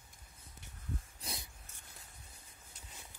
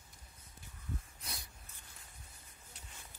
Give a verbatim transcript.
(no speech)